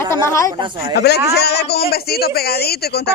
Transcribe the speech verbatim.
Hasta más alta. Aparte quisiera ver con un vestido pegadito y con